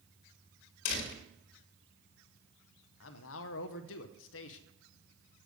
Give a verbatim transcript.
I'm an hour overdue at the station.